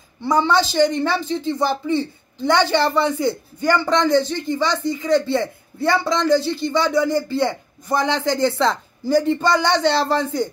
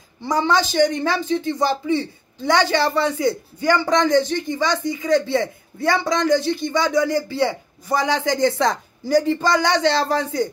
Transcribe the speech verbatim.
Maman chérie, même si tu ne vois plus, là j'ai avancé. Viens prendre le jus qui va sucrer bien. Viens prendre le jus qui va donner bien. Voilà, c'est de ça. Ne dis pas là j'ai avancé.